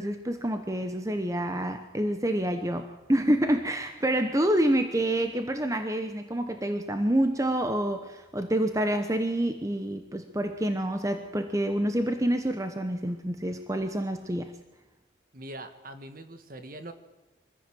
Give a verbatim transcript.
Entonces, pues como que eso sería, ese sería yo. Pero tú dime qué, qué personaje de Disney como que te gusta mucho o, o te gustaría hacer y, y pues por qué no, o sea, porque uno siempre tiene sus razones, entonces, ¿cuáles son las tuyas? Mira, a mí me gustaría, no.